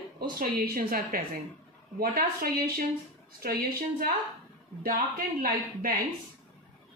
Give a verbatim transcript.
or striations are present. What are striations? Striations are dark and light bands